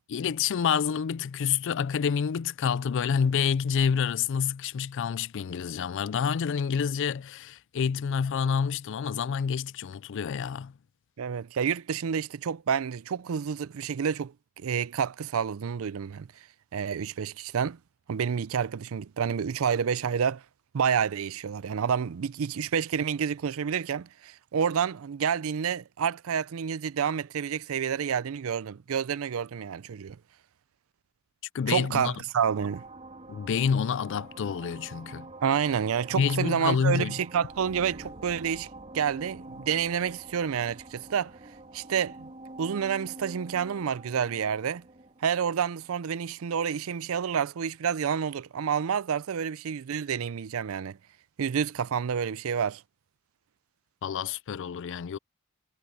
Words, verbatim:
İletişim bazının bir tık üstü, akademinin bir tık altı, böyle hani B iki C bir arasında sıkışmış kalmış bir İngilizcem var. Daha önceden İngilizce eğitimler falan almıştım ama zaman geçtikçe unutuluyor ya. Evet ya, yurt dışında işte çok bence çok hızlı bir şekilde çok e, katkı sağladığını duydum ben e, üç beş kişiden. Benim bir iki arkadaşım gitti. Hani üç ayda beş ayda bayağı değişiyorlar. Yani adam iki üç beş kelime İngilizce konuşabilirken oradan geldiğinde artık hayatını İngilizce devam ettirebilecek seviyelere geldiğini gördüm. Gözlerine gördüm yani çocuğu. Çünkü beyin Çok ona katkı sağlıyor. Yani. beyin ona adapte oluyor çünkü. Aynen yani çok kısa bir Mecbur zamanda kalınca öyle bir şey katkı olunca ve çok böyle değişik geldi. Deneyimlemek istiyorum yani açıkçası da. İşte uzun dönem bir staj imkanım var güzel bir yerde. Eğer oradan da sonra da beni şimdi oraya işe bir şey alırlarsa bu iş biraz yalan olur. Ama almazlarsa böyle bir şey yüzde yüz deneyimleyeceğim yani. Yüzde yüz kafamda böyle bir şey var. vallahi süper olur yani.